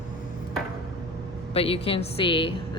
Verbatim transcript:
But you can see